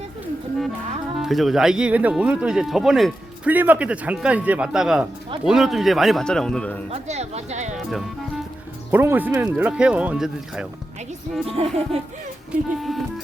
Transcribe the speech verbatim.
그죠 그죠. 아 이게 근데 오늘 또 이제 저번에 플리마켓 때 잠깐 이제 봤다가 맞아요. 오늘 좀 이제 많이 봤잖아요 오늘은. 맞아요 맞아요. 그죠. 그런 거 있으면 연락해요. 언제든지 가요. 알겠습니다.